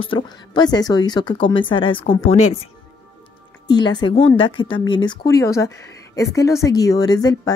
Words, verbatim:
rostro, pues eso hizo que comenzara a descomponerse. Y la segunda, que también es curiosa, es que los seguidores del padre